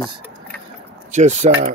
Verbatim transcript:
Just uh,